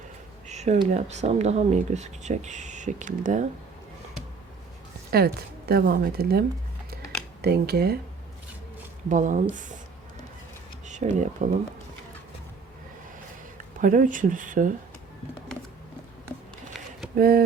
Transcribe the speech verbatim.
Şöyle yapsam daha mı iyi gözükecek? Şu şekilde. Evet, devam edelim. Denge, balans. Şöyle yapalım. Para üçlüsü ve